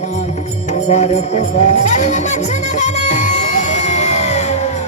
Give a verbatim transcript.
मुबारक